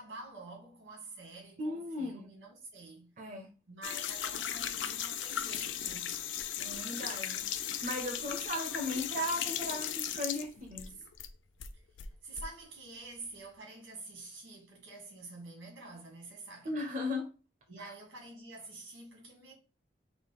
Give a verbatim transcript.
acabar logo com a série, com o Hum, filme, não sei. é, Mas agora eu não é verdade. Mas eu tô ansiosa também pra temporada de Stranger Things. Você sabe que esse eu parei de assistir, porque assim, eu sou bem medrosa, né? Você sabe. E aí eu parei de assistir porque me